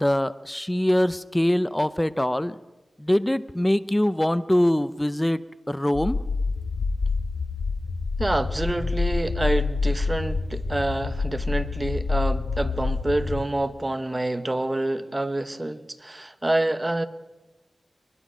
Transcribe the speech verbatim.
The sheer scale of it all, did it make you want to visit Rome? Yeah, absolutely. I different, uh, definitely uh, a bumper drum up on my travel uh, visits. I uh,